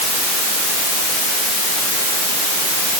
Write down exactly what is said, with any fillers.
(no speech)